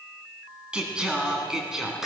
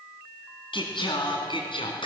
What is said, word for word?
Good job, good job.